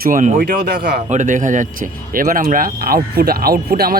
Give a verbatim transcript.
চুয়ান্ন, ওইটাও দেখা, ওটা দেখা যাচ্ছে। এবার আমরা আউটপুট আউটপুট আমাদের